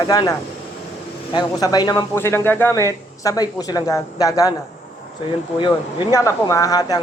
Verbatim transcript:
gagana. Kaya kung sabay naman po silang gagamit, sabay po silang gagana. So yun po yun. Yun nga na po, mahahati ang